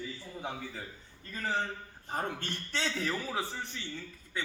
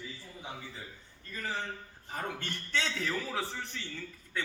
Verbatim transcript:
이 송구 낭비들 이거는 바로 밀대 대용으로 쓸 수 있는